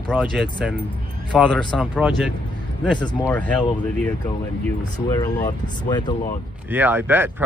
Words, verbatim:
projects and father-son project. This is more hell of the vehicle, and you swear a lot, sweat a lot. Yeah, I bet.